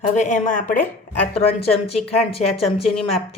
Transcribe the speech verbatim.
હવે એમાં આપણે આ ત્રણ ચમચી ખાંડ છે, આ ચમચીની માપથી